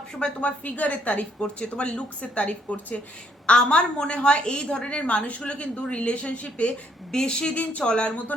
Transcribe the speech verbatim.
সবসময় তোমার ফিগারের তারিফ করছে, তোমার লুকসের তারিফ করছে। আমার মনে হয় এই ধরনের মানুষগুলো কিন্তু রিলেশনশিপে বেশি দিন চলার মতো